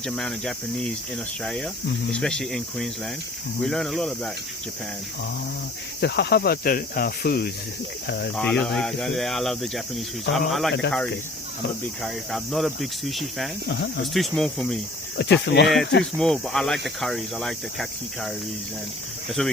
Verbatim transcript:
amount of Japanese in Australia, mm-hmm. especially in Queensland. Mm-hmm. We learn a lot about Japan. Ah, so how about the uh, foods? Uh, do I, you love, like I, food? I love the Japanese foods. Oh, I like the curries. Good. I'm a big curry fan. I'm not a big sushi fan. Uh-huh, uh-huh. It's too small for me. Too small? Yeah, too small, but I like the curries. I like the kakki curries, and that's what we